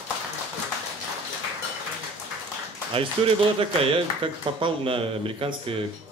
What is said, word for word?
А история была такая, я как попал на американское